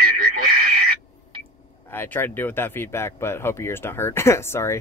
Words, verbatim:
I tried to do it with that feedback, but hope your ears don't hurt. Sorry.